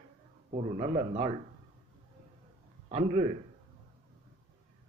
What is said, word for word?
ஒரு நல்ல நாள். அன்று